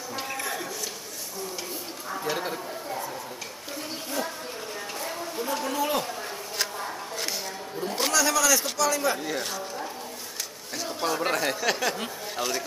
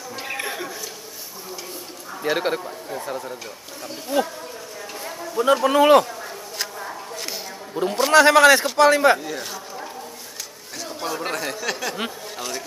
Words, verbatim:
Diaduk-aduk Pak. Oh, salah-salah juga. Uh. Bener penuh loh. Belum pernah saya makan es kepal nih, Mbak. Iya. Es kepal beneran. Hmm?